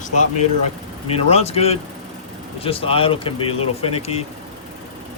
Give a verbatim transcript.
Slot meter, I mean, it runs good. It's just the idle can be a little finicky.